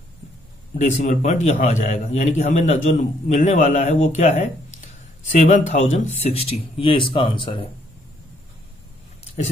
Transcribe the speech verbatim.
Decimal point यहां आ जाएगा, यानी कि हमें जो मिलने वाला है वो क्या है, सेवन थाउजेंड सिक्सटी, ये इसका आंसर है।